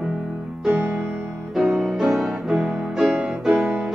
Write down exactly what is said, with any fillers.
(no speech)